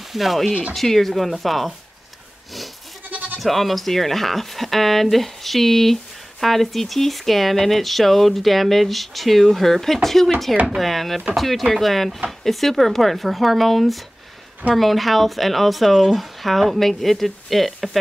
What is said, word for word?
No, he, two years ago in the fall. So almost a year and a half. And she had a C T scan and it showed damage to her pituitary gland. The pituitary gland is super important for hormones, hormone health, and also how it, make it, it affects